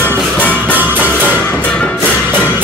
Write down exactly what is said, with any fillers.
(no speech)